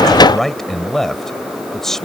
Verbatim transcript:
right and left, but